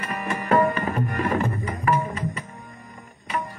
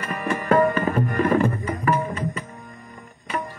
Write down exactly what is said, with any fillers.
(no speech)